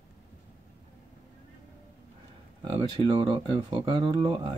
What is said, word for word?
A ver si logro enfocaroslo. Ahí.